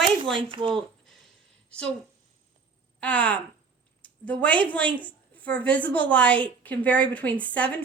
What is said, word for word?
wavelength will, so um, the wavelength for visible light can vary between seven